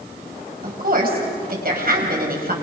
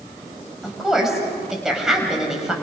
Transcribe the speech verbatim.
Of course, if there had been any fire.